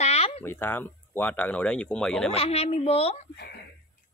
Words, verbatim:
tám. mười tám. Qua trời nồi đấy như củ mì anh em ơi. Là hai mươi bốn.